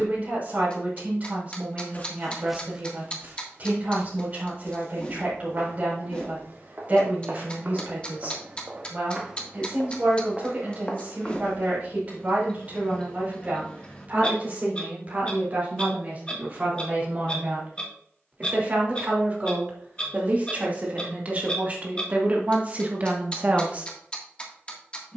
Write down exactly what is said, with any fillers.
We went outside, there were ten times more men looking out for us than ever. Ten times more chance of our being tracked or run down than ever. That we knew from the newspapers. Well, it seems Warrigal took it into his semi-barbaric head to ride into Turon and loaf about, partly to see me and partly about another matter that your father laid him on about. If they found the colour of gold, the least trace of it in a dish of wash dirt, they would at once settle down themselves.